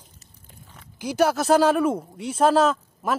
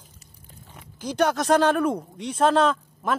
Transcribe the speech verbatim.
Kita ke sana dulu. Di sana